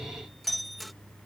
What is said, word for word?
(no speech)